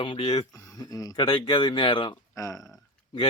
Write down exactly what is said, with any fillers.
முடியாது, கிடைக்காது நேரம்.